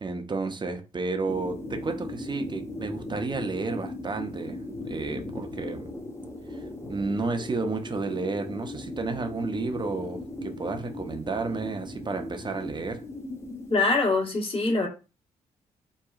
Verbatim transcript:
Entonces, pero te cuento que sí, que me gustaría leer bastante, eh, porque no he sido mucho de leer. No sé si tenés algún libro que puedas recomendarme así para empezar a leer. Claro, sí, sí, la